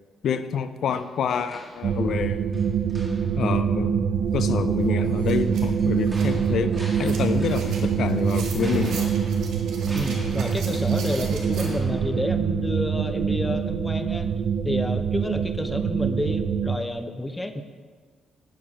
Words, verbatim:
được tham quan qua về uh, cơ sở của mình ở đây, bởi vì em thấy anh cần biết là tất cả đều vào của bên mình. Và cái cơ sở đều là của bên mình mà, thì để em đưa em đi uh, tham quan á, thì uh, trước hết là cái cơ sở bên mình đi, rồi uh, một buổi khác